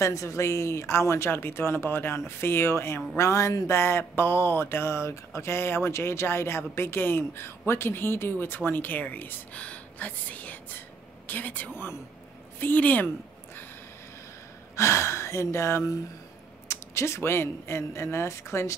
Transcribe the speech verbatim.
Offensively, I want y'all to be throwing the ball down the field and run that ball, Doug. Okay, I want Jay Ajayi to have a big game. What can he do with twenty carries? Let's see it. Give it to him. Feed him. And um, just win. And, and let's clinch